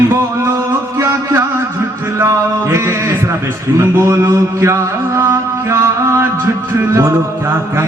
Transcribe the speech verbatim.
बोलो क्या क्या झुठलाओगे, बोलो क्या क्या झुठलाओगे, बोलो क्या क्या